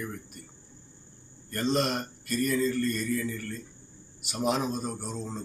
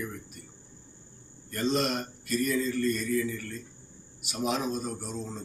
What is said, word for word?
ವ್ಯಕ್ತಿ. ಎಲ್ಲ ಕಿರಿಯನಿರಲಿ ಹಿರಿಯನಿರಲಿ ಸಮಾನವಾದ ಗೌರವವನ್ನು